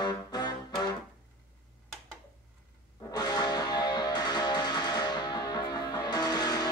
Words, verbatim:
(no speech)